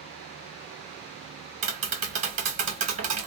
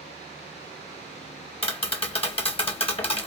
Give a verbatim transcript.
(no speech)